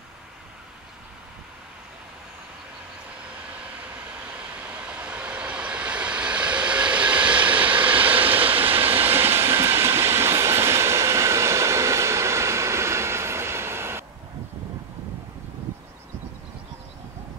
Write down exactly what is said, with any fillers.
(no speech)